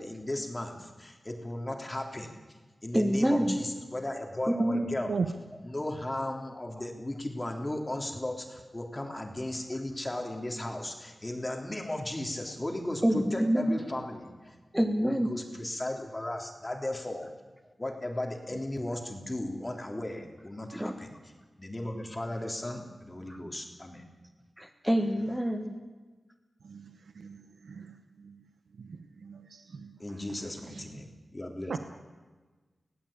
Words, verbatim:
in this month. It will not happen in the name of Amen. Jesus, whether a boy or a girl. Amen. No harm of the wicked one, no onslaught will come against any child in this house. In the name of Jesus, Holy Ghost, protect every family. Holy Amen. Ghost, preside over us. That therefore, whatever the enemy wants to do unaware will not happen. In the name of the Father, the Son, and the Holy Ghost. Amen. Amen. In Jesus' mighty name, you are blessed.